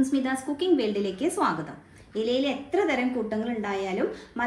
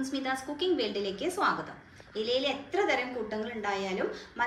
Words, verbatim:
സ്മിതാസ് cooking വേൾഡിലേക്ക് സ്വാഗതം. ഇലയിൽ എത്ര തരം കൂട്ടങ്ങൾ ഉണ്ടായാലും